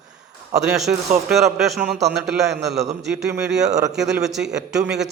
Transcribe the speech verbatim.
അതിനുശേഷം ഇത് സോഫ്റ്റ്വെയർ അപ്ഡേഷനൊന്നും തന്നിട്ടില്ല എന്നുള്ളതും ജി ടി മീഡിയ ഇറക്കിയതിൽ വെച്ച് ഏറ്റവും മികച്ച